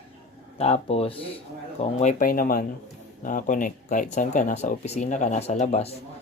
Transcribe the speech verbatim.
Tapos, kung wifi naman, nakakonect, kahit saan ka, nasa opisina ka, nasa labas,